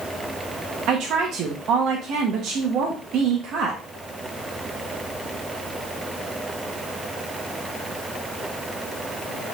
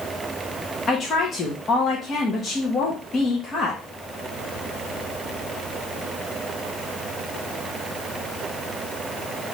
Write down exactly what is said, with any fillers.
I try to, all I can, but she won't be cut.